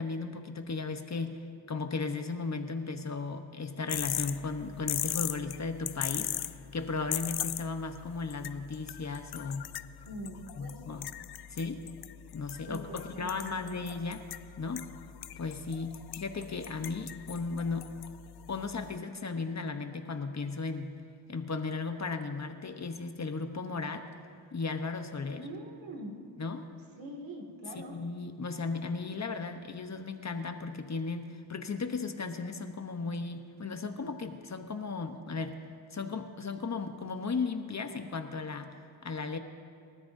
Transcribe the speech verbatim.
también un poquito que ya ves que como que desde ese momento empezó esta relación con, con este futbolista de tu país, que probablemente estaba más como en las noticias o, o ¿sí? No sé, o, o que hablaban más de ella, ¿no? Pues sí, fíjate que a mí, un, bueno, unos artistas que se me vienen a la mente cuando pienso en, en poner algo para animarte es este, el Grupo Morat y Álvaro Soler, ¿no? Sí, claro. Sí, o sea, a mí, a mí la verdad, ellos dos me encantan porque tienen, porque siento que sus canciones son como muy, bueno, son como que, son como, a ver, son como, son como, como muy limpias en cuanto a la, a la letra.